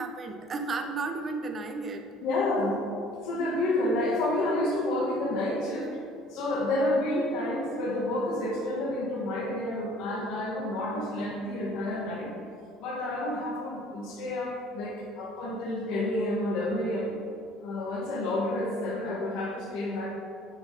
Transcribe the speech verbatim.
happened. I'm not even denying it. Yeah. So they're beautiful. Like for me, I used to work in the night shift. So there have been times where the work is extended into my day and I would not have slept the entire night. But I would have to stay up like up until ten a m or eleven a m. Uh, once I logged in at seven, I would have to stay back